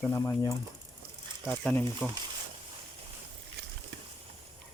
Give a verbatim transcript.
Ito naman yung tatanim ko.